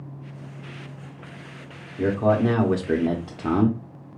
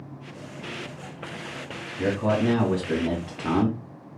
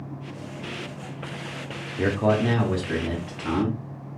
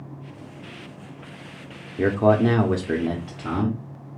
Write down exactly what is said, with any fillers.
"You're caught now," whispered Ned to Tom.